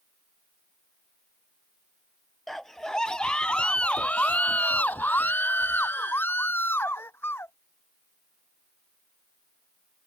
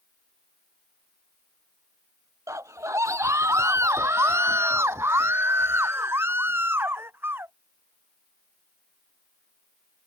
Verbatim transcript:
(no speech)